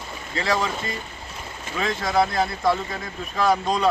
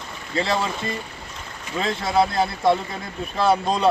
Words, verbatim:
गेल्या वर्षी धुळे शहराने आणि तालुक्याने दुष्काळ अनुभवला